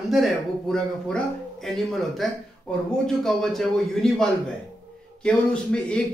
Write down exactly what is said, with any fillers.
अंदर है वो पूरा का पूरा एनिमल होता है, और वो जो कवच है वो यूनिवाल्व है, केवल उसमें एक